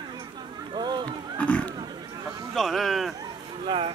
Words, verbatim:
Ồ. Cũng giỏi này. Là